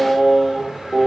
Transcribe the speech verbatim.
(no speech)